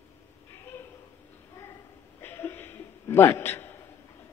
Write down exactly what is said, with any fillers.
But